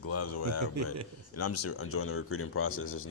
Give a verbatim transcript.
gloves or whatever. But you know, I'm just enjoying the recruiting process. There's